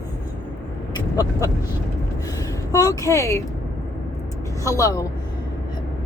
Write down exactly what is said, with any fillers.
Okay. Hello.